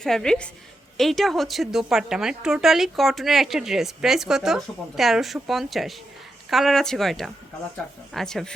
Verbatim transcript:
Fabrics. এইটা হচ্ছে দোপাট্টা, মানে টোটালি কটনের একটা ড্রেস। প্রাইস কত? তেরোশো পঞ্চাশ। কালার আছে কয়টা? আচ্ছা